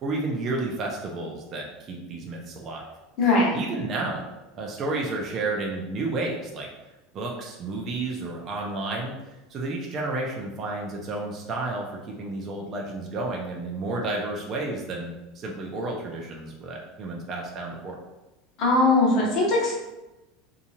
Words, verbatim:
or even yearly festivals that keep these myths alive. Right. Even now, uh, stories are shared in new ways, like books, movies, or online, so that each generation finds its own style for keeping these old legends going in, in more diverse ways than simply oral traditions that humans passed down before. Oh, so it seems like